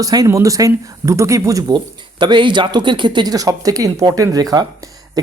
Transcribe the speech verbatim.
Sign মন্দ sign দুটোকেই বুঝবো। তবে এই জাতকের ক্ষেত্রে যেটা সব থেকে ইম্পর্টেন্ট রেখা